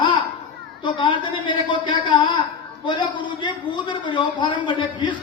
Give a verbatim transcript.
तो गार्ड ने मेरे को क्या कहा, बोले गुरुजी बूथ भरो फार्म बड़े फीस